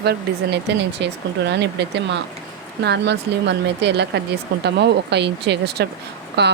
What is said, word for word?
Work design అయితే నేను చేసుకుంటున్నాను. ఇప్పుడైతే మా నార్మల్ స్లీవ్ మనమైతే ఎలా కట్ చేసుకుంటామో ఒక ఇంచ్ ఎక్స్ట్రా ఒక